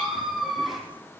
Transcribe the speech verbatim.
(no speech)